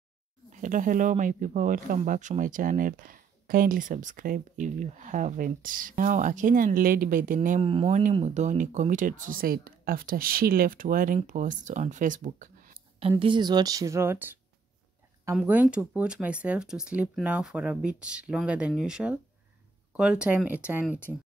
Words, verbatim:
Hello hello my people, welcome back to my channel. Kindly subscribe if you haven't. Now, a Kenyan lady by the name Moni Muthoni committed suicide after she left worrying posts on Facebook. And this is what she wrote. I'm going to put myself to sleep now for a bit longer than usual. Call time eternity.